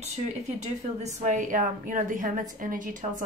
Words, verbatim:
To if you do feel this way, um, you know, the Hermit's energy tells us